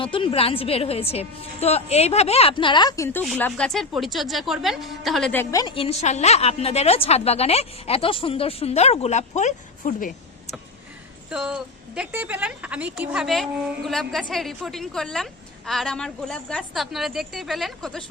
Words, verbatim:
নতুন ব্রাঞ্চ বের হয়েছে। তো এইভাবে আপনারা কিন্তু গোলাপ গাছের পরিচর্যা করবেন, তাহলে দেখবেন ইনশাল্লাহ আপনাদেরও ছাদ বাগানে এত সুন্দর সুন্দর গোলাপ ফুল ফুটবে। তো দেখতেই পেলেন আমি কিভাবে গোলাপ গাছের রিপোর্টিং করলাম, আর আমার গোলাপ গাছ তো আপনারা দেখতেই পেলেন কত